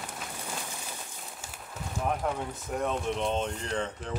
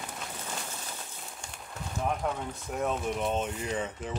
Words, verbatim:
Not having sailed it all year, there